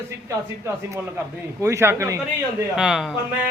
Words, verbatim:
ਅਸੀਂ ਪਚਾਸੀ ਪਚਾਸੀ ਮੁੱਲ ਕਰਦੇ ਕੋਈ ਸ਼ੱਕ ਨਹੀਂ ਕਰੀ ਜਾਂਦੇ ਆ ਪਰ ਮੈਂ